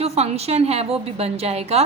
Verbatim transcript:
जो फंक्शन है वो भी बन जाएगा।